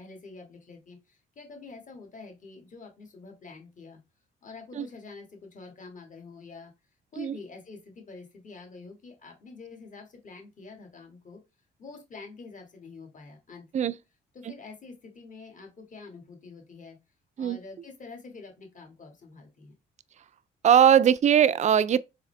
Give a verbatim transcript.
पहले से ही आप लिख लेती हैं। क्या कभी ऐसा होता है कि जो आपने सुबह प्लान किया और आपको हुँ, कुछ अचानक से कुछ और काम आ गए हों या कोई हुँ, भी ऐसी स्थिति परिस्थिति आ गई हो कि आपने जिस हिसाब से प्लान किया था काम को, वो उस प्लान के हिसाब से नहीं हो पाया अंत हुँ, में? तो हुँ, फिर ऐसी स्थिति में आपको क्या अनुभूति होती है और हुँ। किस तरह से फिर अपने काम को आप सँभालती हैं? अ, देखिए अ, ये